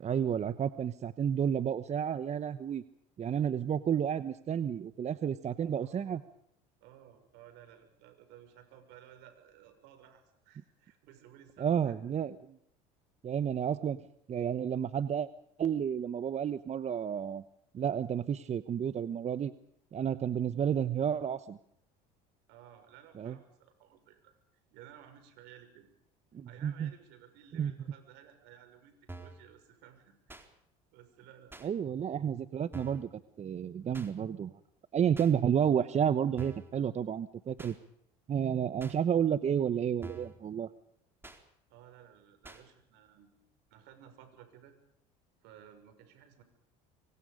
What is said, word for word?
ايوه العقاب كان الساعتين دول بقوا ساعه، يا لهوي. يعني انا الاسبوع كله قاعد مستني وفي الاخر الساعتين بقوا ساعه. اه اه لا لا لا ده, ده مش عقاب بقى، لا لا اقعد راح احسن ويسيبوا لي الساعه اه بتاعتي. لا. فاهم انا اصلا. يعني لما حد قال لي، لما بابا قال لي في مره لا انت ما فيش كمبيوتر المره دي، انا كان بالنسبه لي ده انهيار عصبي. اه لا لا فاهم. بصراحه بصراحه منطقي لا. يعني انا ما اعملش في عيالي كده. اي نعم عيالي مش هيبقى فيه الليفل ده خالص، ده لا هيعلموني التكنولوجيا بس فاهم. بس لا لا. ايوه لا احنا ذكرياتنا برضو كانت جامده برضو، ايا كان بحلوها ووحشها برضو هي كانت حلوه طبعا. انت فاكر؟ انا أنا مش عارف اقول لك ايه ولا ايه ولا ايه والله. اه لا لا لا لا يا باشا، احنا احنا خدنا فتره كده فما كانش في حاجه اسمها